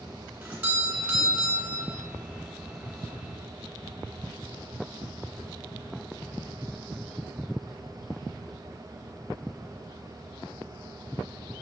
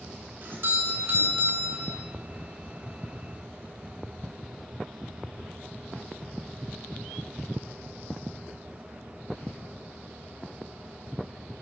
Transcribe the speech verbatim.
(no speech)